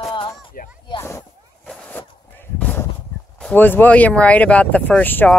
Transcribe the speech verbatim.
Yeah. Was William right about the first shot?